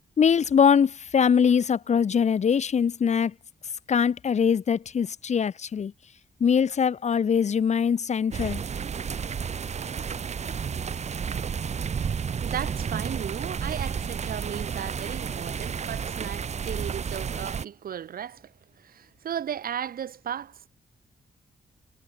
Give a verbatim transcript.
Meals bond families across generations. Snacks can't erase that history actually. Meals have always remained central. That's fine, you know. I accept uh, meals are very important, but snacks still deserve uh, equal respect. So they add the sparks.